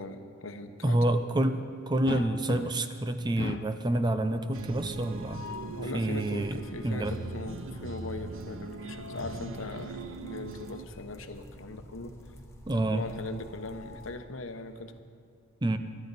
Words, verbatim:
هو كل كل السايبر سيكيورتي بيعتمد على النتورك بس ولا في لا، في نتورك، في في حاجات، مجالات؟ في في موبايل ابلكيشنز، عارف انت اللي هي تطبيقات الفاينانشال والكلام ده كله. طبعا اه. الحاجات دي كلها محتاجة حماية يعني كده.